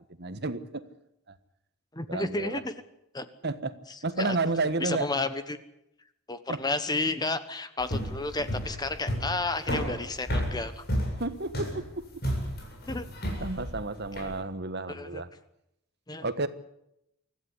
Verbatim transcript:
aja gitu. Mas pernah nggak kayak gitu? Bisa kan? Memahami itu. Oh, pernah sih kak. Waktu dulu kayak, tapi sekarang kayak ah akhirnya udah resign enggak. Sama-sama, alhamdulillah, alhamdulillah. Ya. Oke.